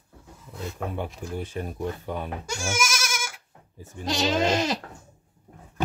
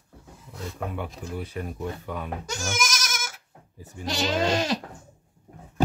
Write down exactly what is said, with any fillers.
Welcome back to Lucian Goat Farm. Huh? It's been a while.